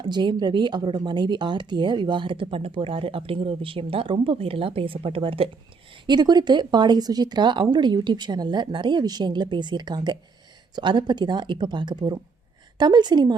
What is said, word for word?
ஜெயம் ரவி அவரோட மனைவி ஆர்த்தியை விவாகரத்து பண்ண போகிறாரு அப்படிங்கிற ஒரு விஷயம் தான் ரொம்ப வைரலாக பேசப்பட்டு வருது. இது குறித்து பாடகி சுசித்ரா அவங்களோட யூடியூப் சேனலில் நிறைய விஷயங்களை பேசியிருக்காங்க. ஸோ அதை பற்றி தான் இப்போ பார்க்க போகிறோம். தமிழ் சினிமா